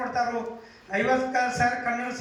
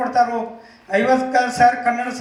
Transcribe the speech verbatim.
ಐವತ್ತು ಸಾವಿರ ಕನ್ನಡ